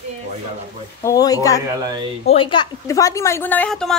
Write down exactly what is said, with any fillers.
Óigala, pues. Óiga. Óigala ahí. Oiga, Fátima, ¿alguna vez ha tomado